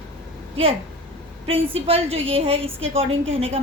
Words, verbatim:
Clear. Principal जो ये है इसके अकॉर्डिंग कहने का